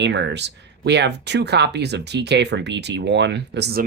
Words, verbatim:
Gamers. We have two copies of T K from B T one. This is a